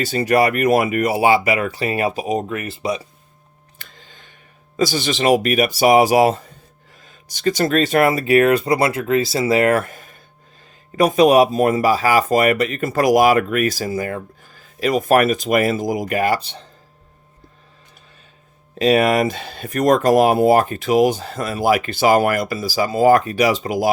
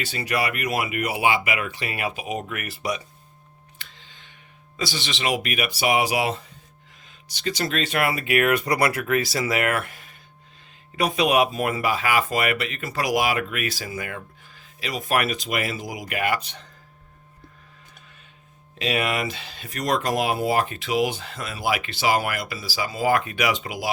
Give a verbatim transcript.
greasing job. You'd want to do a lot better cleaning out the old grease, but this is just an old beat up Sawzall. Just get some grease around the gears, put a bunch of grease in there. You don't fill it up more than about halfway, but you can put a lot of grease in there. It will find its way into little gaps. And if you work on a lot of Milwaukee tools, and like you saw when I opened this up, Milwaukee does put a lot